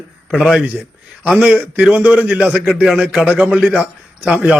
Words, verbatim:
പിണറായി വിജയൻ. അന്ന് തിരുവനന്തപുരം ജില്ലാ സെക്രട്ടറിയാണ് കടകംപള്ളി